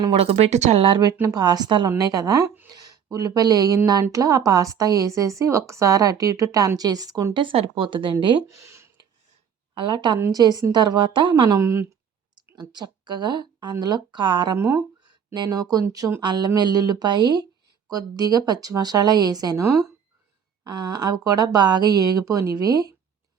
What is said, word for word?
ఉడకబెట్టి చల్లారబెట్టిన పాస్తాలు ఉన్నాయి కదా, ఉల్లిపాయలు వేగిన దాంట్లో ఆ పాస్తా వేసేసి ఒకసారి అటు ఇటు టర్న్ చేసుకుంటే సరిపోతుందండి. అలా టర్న్ చేసిన తర్వాత మనం చక్కగా అందులో కారము, నేను కొంచెం అల్లం వెల్లుల్లిపాయ, కొద్దిగా పచ్చి మసాలా వేసాను. అవి కూడా బాగా వేగిపోయినవి.